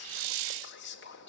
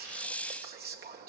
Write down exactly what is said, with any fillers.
Respawn